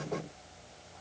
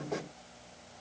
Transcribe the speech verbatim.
(no speech)